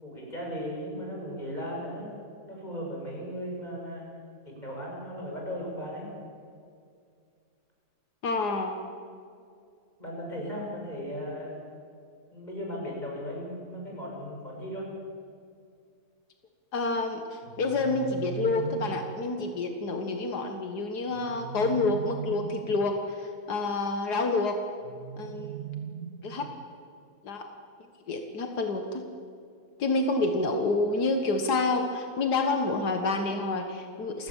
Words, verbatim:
Một ít gia vị nhưng mà nó cũng dễ làm nữa, nó phù hợp với mấy người mà, mà ít nấu ăn hoặc là mới bắt đầu làm quán ấy. Ừ. Bạn bạn thấy sao? Bạn thấy uh, bây giờ bạn biết nấu cái cái món món gì rồi? Ờ, bây giờ mình chỉ biết luộc thôi bạn ạ, mình chỉ biết nấu những cái món ví dụ như ờ, tôm luộc, mực luộc, thịt luộc, ờ, rau luộc, um, hấp, đó, mình chỉ biết hấp và luộc thôi, chứ mình không biết nấu như kiểu sao. Mình đang còn muốn hỏi bạn để hỏi